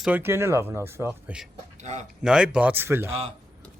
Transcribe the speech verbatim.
Ստոյկենը լավն ասա աղբեր։ Հա։ Նայ բացվել է։ Հա։